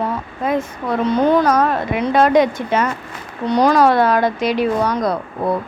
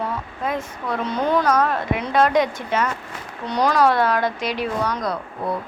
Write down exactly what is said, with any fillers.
Guys ஒரு மூணு ரெண்டு ஆடு வச்சுட்டேன். இப்போ மூணாவது ஆடை தேடி வாங்க. ஓ